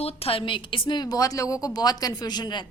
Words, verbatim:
Hypothermic, इसमें भी बहुत लोगों को बहुत कन्फ्यूजन रहता है।